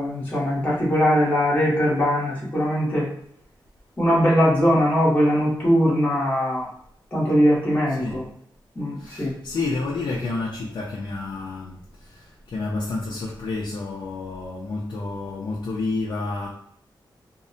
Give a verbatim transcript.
insomma, in particolare la Reeperbahn, sicuramente una bella zona, no? Quella notturna, tanto divertimento. Sì. Mm, sì. Sì, devo dire che è una città che mi ha, che mi ha abbastanza sorpreso, molto, molto viva.